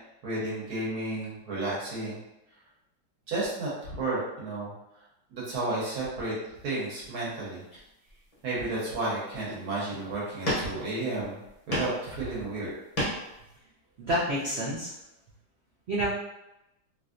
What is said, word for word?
reading, gaming, relaxing, just not work, you know. That's how I separate things mentally. Maybe that's why I can't imagine working at two a m without feeling weird. That makes sense. You know,